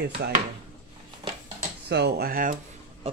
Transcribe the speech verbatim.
this item. So I have a